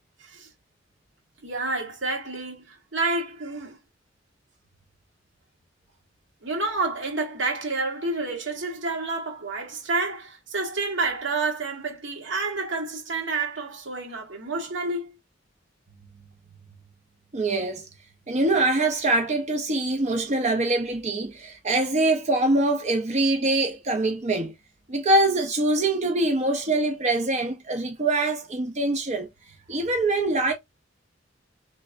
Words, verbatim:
Yeah, exactly. Like, mm, you know, in the, that clarity, relationships develop a quiet strength sustained by trust, empathy, and the consistent act of showing up emotionally. Yes. And you know, I have started to see emotional availability as a form of everyday commitment because choosing to be emotionally present requires intention even when life